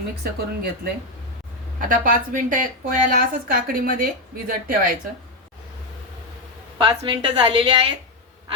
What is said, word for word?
Mix करून घेतलंय. आता पाच मिनिटं पोह्याला असंच काकडीमध्ये भिजत ठेवायचं. पाच मिनिटं झालेली आहेत.